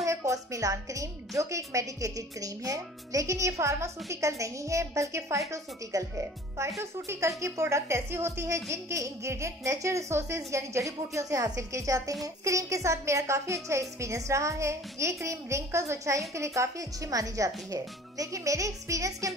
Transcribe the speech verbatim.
है कॉस्मिलान क्रीम, जो कि एक मेडिकेटेड क्रीम है, लेकिन ये फार्मास्यूटिकल नहीं है बल्कि फाइटोसूटिकल है। फाइटोसूटिकल की प्रोडक्ट ऐसी होती है जिनके इंग्रेडिएंट नेचुरल रिसोर्सेज यानी जड़ी बूटियों से हासिल किए जाते हैं। इस क्रीम के साथ मेरा काफी अच्छा एक्सपीरियंस रहा है। ये क्रीम रिंकल्स और छाइयों के लिए काफी अच्छी मानी जाती है, लेकिन मेरे एक्सपीरियंस के